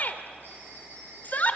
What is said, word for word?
(no speech)